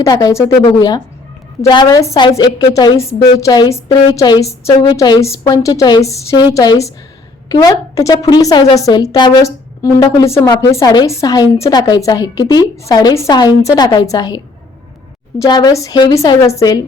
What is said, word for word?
टाकायचं ते बघूया. ज्यावेळेस साईज एक्केचाळीस, बेचाळीस, त्रेचाळीस, चव्वेचाळीस, पंचेचाळीस, शेहेचाळीस किंवा त्याच्या फुल साईज असेल त्यावेळेस मुंडा खोलीचं माप हे साडेसहा इंच टाकायचं आहे. किती? साडेसहा इंच टाकायचं आहे. ज्यावेळेस हेवी साईज असेल